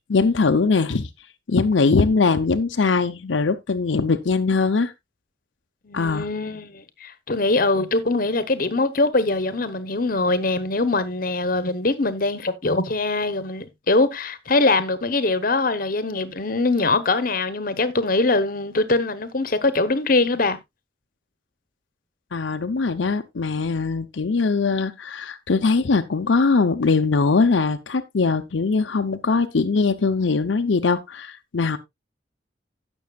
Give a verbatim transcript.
dám thử nè, dám nghĩ, dám làm, dám sai, rồi rút kinh nghiệm được nhanh hơn á. Ờ. Ừm, tôi nghĩ ừ tôi cũng nghĩ là cái điểm mấu chốt bây giờ vẫn là mình hiểu người nè, mình hiểu mình nè, rồi mình biết mình đang phục vụ cho ai, rồi mình kiểu thấy làm được mấy cái điều đó thôi là doanh nghiệp nó nhỏ cỡ nào, nhưng mà chắc tôi nghĩ là tôi tin là nó cũng sẽ có chỗ đứng riêng đó bà. Ờ, đúng rồi đó mà, kiểu như ờ, tôi thấy là cũng có một điều nữa là khách giờ kiểu như không có chỉ nghe thương hiệu nói gì đâu, mà họ